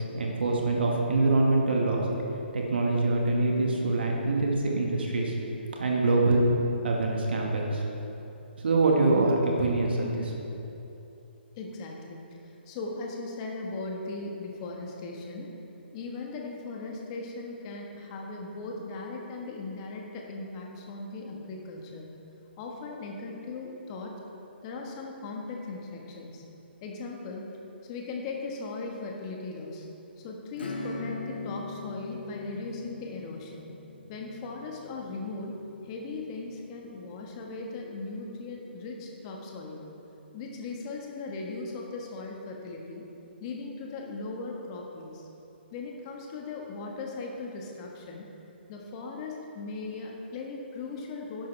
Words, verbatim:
enforcement of environmental laws, technology alternatives to land intensive industries, and global awareness campaigns. So, what are your opinions on this? Exactly. So as you said about the deforestation, even the deforestation can have a both direct and indirect impacts on the agriculture. Often negative thoughts, there are some complex interactions. Example, so we can take the soil fertility loss. So trees protect the topsoil by reducing the erosion. When forests are removed, heavy rains can wash away the nutrient-rich topsoil, which results in the reduce of the soil fertility, leading to the lower crop yields. When it comes to the water cycle disruption, the forest may uh, play a crucial role